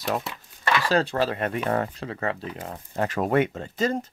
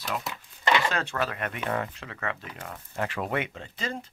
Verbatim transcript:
itself. I said it's rather heavy. I should have grabbed the uh, actual weight, but I didn't.